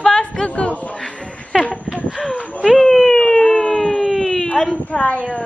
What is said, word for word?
Pas kuku. I'm tired.